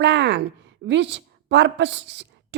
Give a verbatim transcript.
plan which purpose